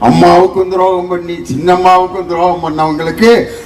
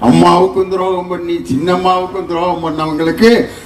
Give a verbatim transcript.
அம்மாவுக்கும் துரோகம் பண்ணி சின்னம்மாவுக்கும் துரோகம் பண்ணவங்களுக்கு